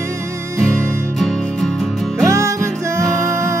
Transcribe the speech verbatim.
(no speech)